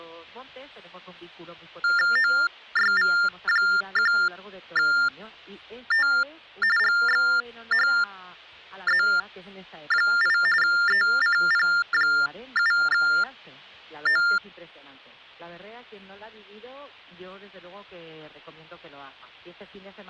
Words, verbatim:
los montes, tenemos un vínculo muy fuerte con ellos y hacemos actividades a lo largo de todo el año. Y esta es un poco en honor a, a la berrea, que es en esta época, que es cuando los ciervos buscan su harén para aparearse. La verdad es que es impresionante. La berrea, quien no la ha vivido, yo desde luego que recomiendo que lo haga. Y este fin de semana